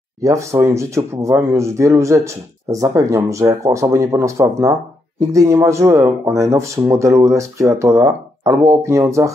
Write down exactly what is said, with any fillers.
Ja w swoim życiu próbowałem już wielu rzeczy. Zapewniam, że jako osoba niepełnosprawna nigdy nie marzyłem o najnowszym modelu respiratora albo o pieniądzach